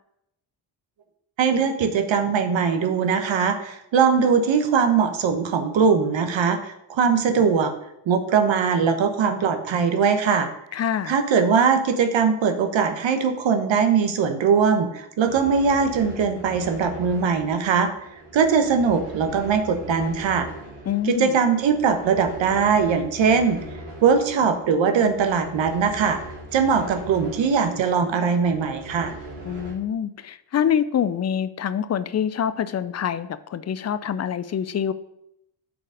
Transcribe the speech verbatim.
ให้เลือกกิจกรรมใหม่ๆดูนะคะ ลองดูที่ความเหมาะสมของกลุ่มนะคะ ความสะดวก งบประมาณ แล้วก็ความปลอดภัยด้วยค่ะ ค่ะถ้าเกิดว่ากิจกรรมเปิดโอกาสให้ทุกคนได้มีส่วนร่วม แล้วก็ไม่ยากจนเกินไปสำหรับมือใหม่นะคะ ก็จะสนุกแล้วก็ไม่กดดันค่ะ อืกิจกรรมมที่ปรับระดับได้อย่างเช่นเวิร์กช็อปหรือว่าเดินตลาดนัดนะคะจะเหมาะกับกลุ่มที่อยากจะลองอะไรใหม่ๆค่ะ อืมถ้าในกลุ่มมีทั้งคนที่ชอบผจญภัยกับคนที่ชอบทำอะไรชิลๆ